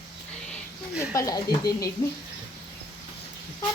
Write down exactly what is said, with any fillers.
Hindi pala adidinig.